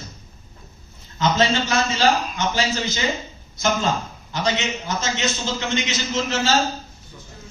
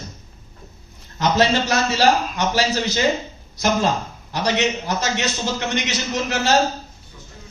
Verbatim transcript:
अपलाईनने plan दिला, अपलाईनचा विषय संपला. आता गे आता गेस्ट सोबत कम्युनिकेशन कोण करणार?